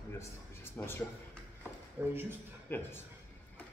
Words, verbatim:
We just, we just no strap. Uh, just, yeah, just.